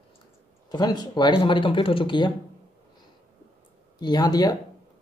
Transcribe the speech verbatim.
तो friends wiring हमारी complete हो चुकी है। यहाँ दिया